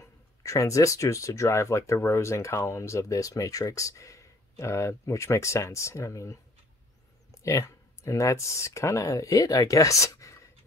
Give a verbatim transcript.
transistors to drive like the rows and columns of this matrix, uh, which makes sense. I mean, yeah, and that's kind of it, I guess.